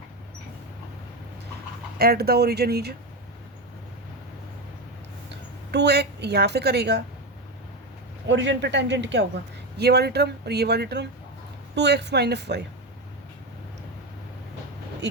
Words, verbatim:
at the origin is to ए, यहाँ पे करेगा ओरिजिन पे टेंजेंट क्या होगा, ये वाली टर्म और ये वाली term, to x minus Y